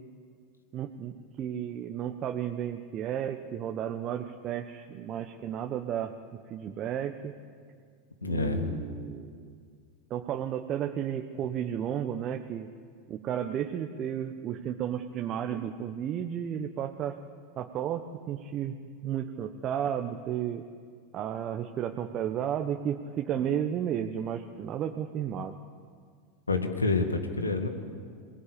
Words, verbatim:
não, que não sabem bem o que é, que rodaram vários testes, mas que nada dá um feedback. Estão falando até daquele Covid longo, né? Que o cara deixa de ter os sintomas primários do Covid e ele passa a só se sentir muito cansado, ter a respiração pesada e que isso fica meses e meses, mas nada confirmado. Pode crer, pode crer.